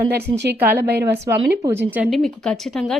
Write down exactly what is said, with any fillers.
సందర్శించి కాలభైరవ స్వామిని పూజించండి. మీకు ఖచ్చితంగా